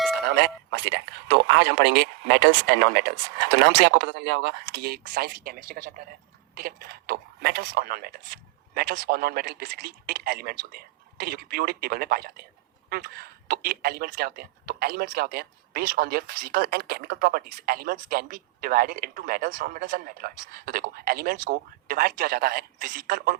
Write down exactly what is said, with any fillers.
इसका नाम है मासी टैंक। तो आज हम पढ़ेंगे मेटल्स एंड नॉन मेटल्स। तो नाम से आपको पता चल गया होगा कि ये एक साइंस की केमिस्ट्री का चैप्टर है, ठीक है। तो मेटल्स और नॉन मेटल्स, मेटल्स और नॉन मेटल बेसिकली एक एलिमेंट्स होते हैं, ठीक है, जो कि पीरियोडिक टेबल में पाए जाते हैं। तो ये एलिमेंट्स क्या होते हैं? तो एलिमेंट्स क्या होते हैं? Based on their physical and chemical properties elements can be divided into metals, non metals and metalloids. तो देखो, एलिमेंट्स को डिवाइड किया जाता है फिजिकल और